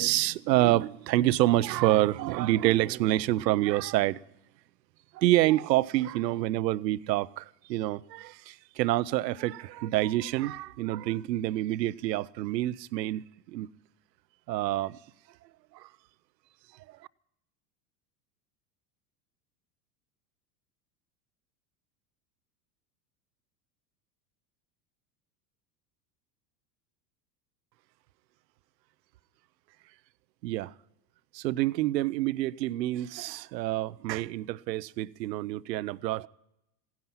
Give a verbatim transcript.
Uh, thank you so much for detailed explanation from your side. Tea and coffee, you know, whenever we talk, you know, can also affect digestion. You know, drinking them immediately after meals may in, in- uh, yeah. So drinking them immediately meals uh, may interface with you know nutrient absorption